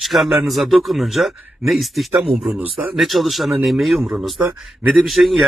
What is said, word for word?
çıkarlarınıza dokununca ne istihdam umrunuzda, ne çalışanın emeği umrunuzda, ne de bir şeyin